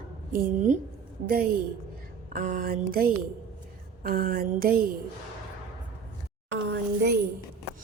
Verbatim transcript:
இந்தை ஆந்தை ஆந்தை ஆந்தை